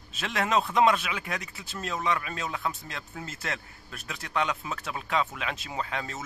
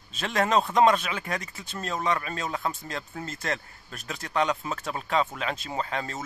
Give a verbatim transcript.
جا لهنا وخدم رجع لك هذيك ثلاثمية ولا أربعمية ولا خمسمية في المثال باش درتي طلب في مكتب الكاف ولا عند شي محامي